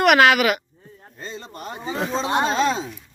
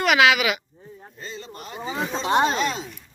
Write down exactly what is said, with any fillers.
ಏನಾದ್ರ